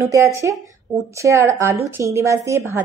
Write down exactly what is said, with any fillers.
তে আছে উচ্ছে আর আলু চিংড়ি মাছ দিয়ে ভাজা